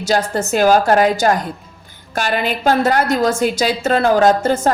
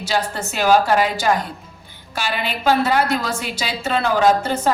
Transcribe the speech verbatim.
जास्त सेवा करायच्या आहेत, कारण एक पंधरा दिवस हे चैत्र नवरात्र